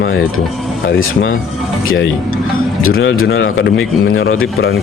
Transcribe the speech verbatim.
yaitu Harisma Kiai. Jurnal-jurnal akademik menyoroti peran